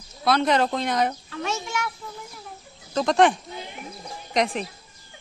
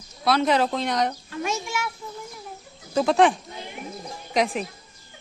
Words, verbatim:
कौन कह रहा कोई ना आया? हमारी क्लास में कोई ना आया। तो पता है कैसे?